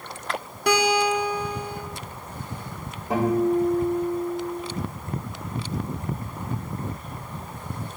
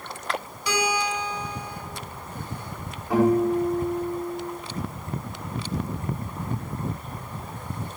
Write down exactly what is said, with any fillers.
(no speech)